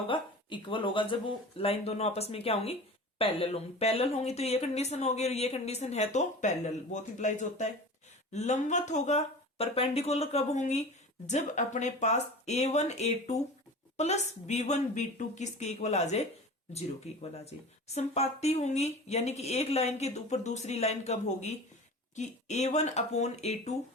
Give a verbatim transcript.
होगा, इक्वल होगा। जब वो लाइन दोनों आपस में क्या होंगी, पैरेलल होंगी। पैरेलल होंगी तो ये कंडीशन होगी और ये कंडीशन है तो पैरेलल, बोथ इंप्लाइज होता है। लंबवत होगा, परपेंडिकुलर कब होंगी, जब अपने पास ए one A two plus B one B to किसके इक्वल आ जाए, जीरो के इक्वल आ जाए। संपाती होंगी, यानी कि एक लाइन के ऊपर दूसरी लाइन कब होगी कि ए वन अपॉन ए टू